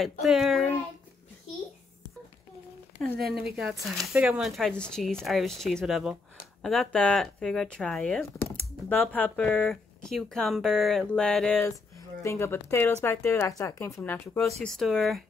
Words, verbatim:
right there. And then we got, I think I want to try this cheese, Irish cheese, whatever. I got that, figure I'd try it. Bell pepper, cucumber, lettuce, think of potatoes back there. That, that came from Natural Grocery Store.